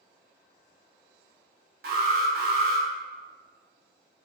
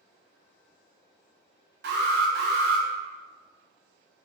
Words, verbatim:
(no speech)